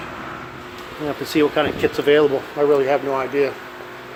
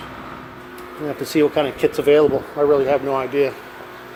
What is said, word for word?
You have to see what kind of kit's available. I really have no idea.